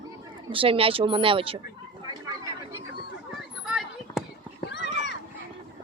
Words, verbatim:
Вже м'яч у Маневича.